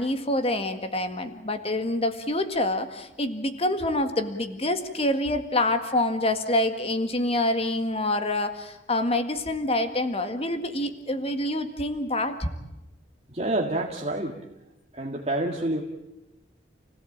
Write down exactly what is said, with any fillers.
for the entertainment, but in the future it becomes one of the biggest career platform, just like engineering or uh, uh, medicine, that and all. Will be will you think that? Yeah, yeah, that's right. And the parents will